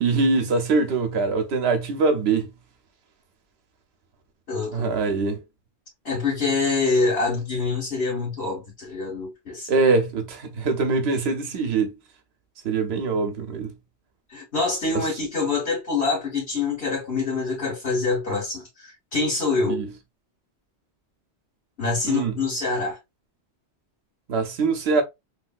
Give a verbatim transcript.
Isso, acertou, cara. Alternativa B. Louco. Aí. É porque a de mim seria muito óbvio, tá ligado? Porque assim. É, eu, t- eu também pensei desse jeito. Seria bem óbvio mesmo. Nossa, tem uma aqui Mas, que eu vou até pular porque tinha um que era comida, mas eu quero fazer a próxima. Quem sou eu? isso. Nasci no, Hum, no Ceará. nasci no Ceará.